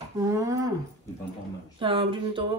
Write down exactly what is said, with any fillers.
Ah. Di pan formal. Sabi nito